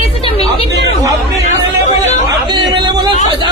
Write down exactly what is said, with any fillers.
আপনি